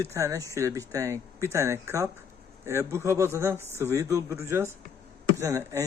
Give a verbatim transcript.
Bir tane şöyle bir tane bir tane kap. E, bu kaba zaten sıvıyı dolduracağız. Bir tane en